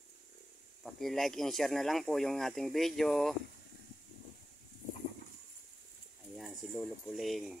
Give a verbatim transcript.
Paki-like and share na lang po yung ating video. Ayan, si Lolo Puling.